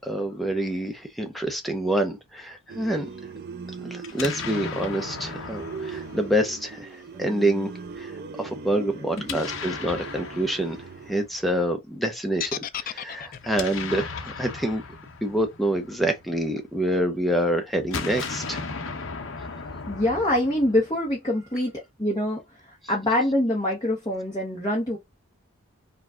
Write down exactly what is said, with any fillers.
a very interesting one. And let's be honest, uh, the best ending of a burger podcast is not a conclusion, it's a destination. And uh, I think we both know exactly where we are heading next. Yeah, I mean, before we complete, you know, abandon the microphones and run to